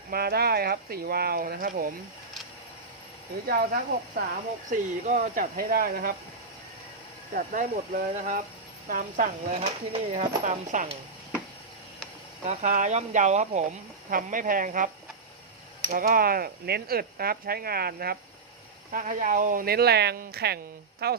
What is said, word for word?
มาได้ครับสี่วาล์วนะครับผมหรือจะเอาทั้งหกสาม หกสี่ก็จัดให้ได้นะครับจัดได้หมดเลยนะครับตามสั่งเลยครับที่นี่ครับตามสั่งราคาย่อมเยาครับผมทำไม่แพงครับแล้วก็เน้นอึดนะครับใช้งานนะครับถ้าเขาจะเอาเน้นแรงแข่งเข้า